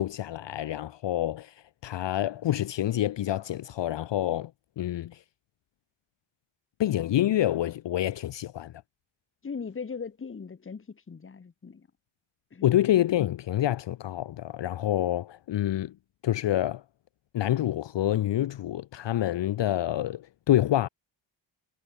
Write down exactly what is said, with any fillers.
录下来，然后它故事情节比较紧凑，然后嗯，背景音乐我我也挺喜欢的。就是你对这个电影的整体评价是怎么样？我对这个电影评价挺高的，然后嗯，就是男主和女主他们的对话。